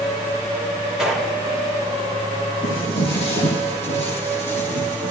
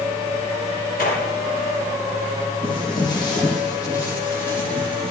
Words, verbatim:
(no speech)